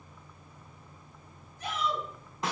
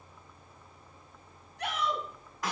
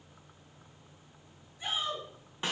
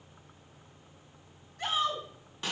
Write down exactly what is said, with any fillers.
No!